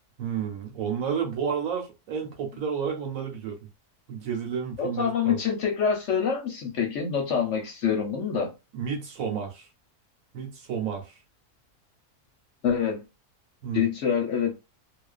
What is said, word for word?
Hmm, onları bu aralar en popüler olarak onları biliyorum. Bu gerilim Not filmleri almam falan. için tekrar söyler misin peki? Not almak istiyorum bunu da. Midsommar. Midsommar. Evet. Hmm. Ritüel, evet.